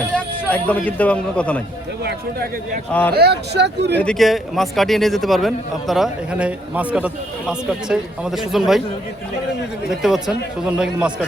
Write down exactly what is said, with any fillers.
একদমই কিনতে পারবেন, কোনো কথা নাই। আর এদিকে মাছ কাটিয়ে নিয়ে যেতে পারবেন আপনারা। এখানে মাছ কাটা মাছ কাটছে আমাদের সুজন ভাই, দেখতে পাচ্ছেন সুজন ভাই কিন্তু মাছ কাটছে।